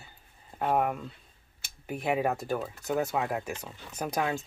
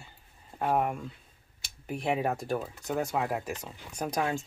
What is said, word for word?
um, be headed out the door. So that's why I got this one. Sometimes